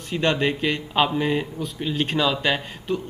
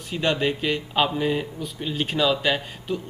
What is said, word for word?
सीधा दे के आपने उसको लिखना होता है। तो